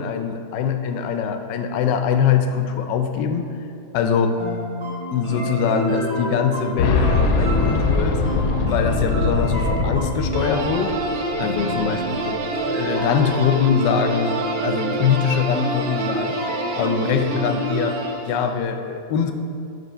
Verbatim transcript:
ein ein in einer in einer Einheitskultur aufgeben. Also, sozusagen, dass die ganze Welt eine Kultur ist, weil das ja besonders so von Angst gesteuert wird. Also zum Beispiel äh, Randgruppen sagen, also politische Randgruppen sagen, von rechten Rand eher, ja, wir, uns,